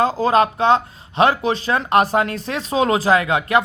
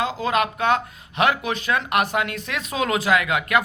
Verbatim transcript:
और आपका हर क्वेश्चन आसानी से सोल्व हो जाएगा। क्या